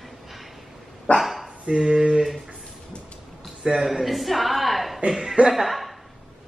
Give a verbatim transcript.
Six, seven. Stop.